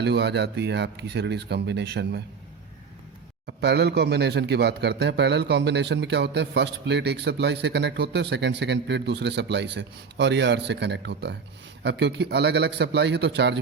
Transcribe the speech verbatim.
Value आ जाती है आपकी सीरीज कॉम्बिनेशन में। अब पैरेलल कॉम्बिनेशन की बात करते हैं। पैरेलल कॉम्बिनेशन में क्या होता है, फर्स्ट प्लेट एक सप्लाई से कनेक्ट होते हैं, सेकंड सेकंड प्लेट दूसरे सप्लाई से, और ये अर्थ से कनेक्ट होता है। अब क्योंकि अलग अलग सप्लाई है तो चार्ज